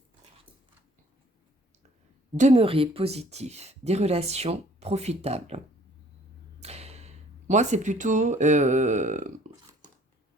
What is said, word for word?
Demeurer positif, des relations profitables. Moi, c'est plutôt... Euh,